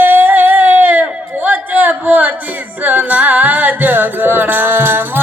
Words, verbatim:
પોચે પોચીસ ના ઝઘડા